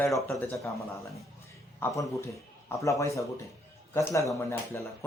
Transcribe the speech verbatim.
काय डॉक्टर त्याच्या कामाला आला नाही. आपण कुठे, आपला पैसा कुठे, कसला घमंड आहे आपल्याला.